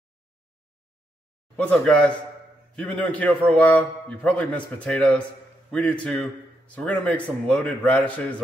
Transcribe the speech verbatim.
What's up, guys? If you've been doing keto for a while, you probably miss potatoes. We do too. So we're gonna make some loaded radishes